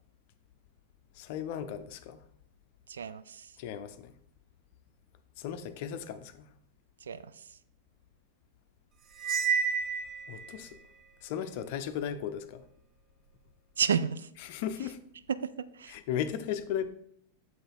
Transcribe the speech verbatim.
裁判官ですか？違います。違いますね。その人は警察官ですか？違います。落とす？その人は退職代行ですか？違います。めっちゃ退職代